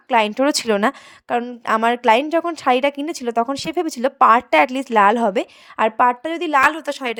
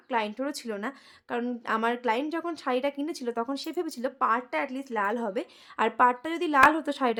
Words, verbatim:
ক্লায়েন্টেরও ছিল না, কারণ আমার ক্লায়েন্ট যখন শাড়িটা কিনেছিল তখন সে ভেবেছিল পাড়টা অ্যাটলিস্ট লাল হবে, আর পাড়টা যদি লাল হতো শাড়িটা